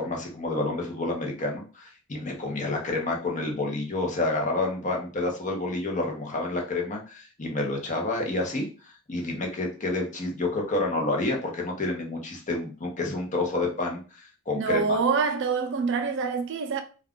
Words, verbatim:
forma así como de balón de fútbol americano, y me comía la crema con el bolillo, o sea, agarraba un, un pedazo del bolillo, lo remojaba en la crema y me lo echaba y así. Y dime qué de chiste, yo creo que ahora no lo haría, porque no tiene ningún chiste un, un- que es un trozo de pan con crema. No, al todo el contrario, ¿sabes qué? Esa